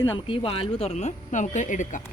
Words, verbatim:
നമുക്ക് ഈ വാൽവ് തുറന്ന് നമുക്ക് എടുക്കാം.